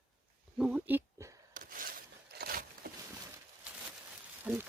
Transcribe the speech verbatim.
นู่นอีกอันนี้